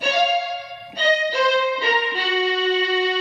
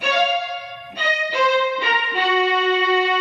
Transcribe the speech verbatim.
(no speech)